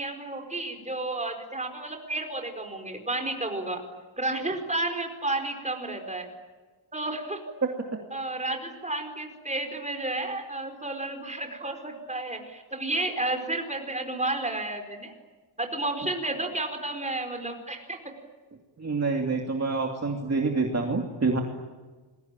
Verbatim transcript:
में होगी जो जैसे यहाँ पे मतलब पेड़ पौधे कम होंगे, पानी कम होगा। राजस्थान में पानी कम रहता है। तो अ, राजस्थान के स्टेट में जो है सोलर पार्क हो सकता है। तब ये अ, सिर्फ ऐसे अनुमान लगाया है मैंने। अ, तुम ऑप्शन दे दो, क्या पता मैं मतलब नहीं नहीं, तो मैं ऑप्शंस दे ही देता हूँ फिलहाल।